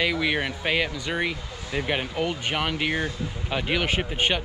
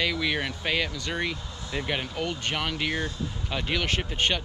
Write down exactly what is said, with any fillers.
Today we are in Fayette, Missouri. They've got an old John Deere uh, dealership that shut